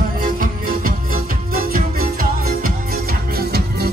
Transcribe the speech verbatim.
(no speech)